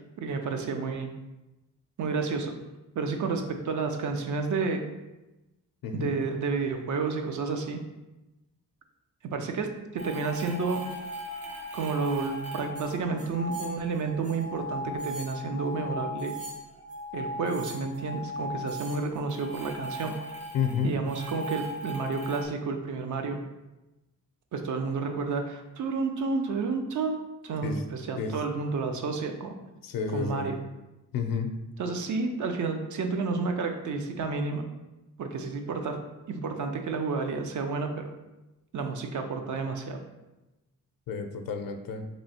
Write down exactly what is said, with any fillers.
y me parecía muy, muy gracioso. Pero sí, con respecto a las canciones de, Sí. de, de videojuegos y cosas así, me parece que, que terminan siendo como lo, pra- básicamente un, un elemento muy importante que termina siendo memorable el juego, si me entiendes, como que se hace muy reconocido por la canción. Y Ujú. digamos como que el, el Mario clásico, el primer Mario, pues todo el mundo recuerda, turun, tun, turun, tun, tun, Es, pues ya todo es, el mundo lo asocia con, sí, con sí, Mario. sí. Ujú. Entonces sí, al final siento que no es una característica mínima, porque sí es importa- importante que la jugabilidad sea buena, pero la música aporta demasiado. Sí, totalmente.